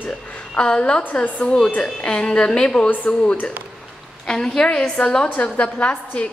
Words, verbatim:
uh, lotus wood and maples wood. And here is a lot of the plastic